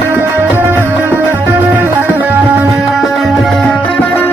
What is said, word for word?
(no speech)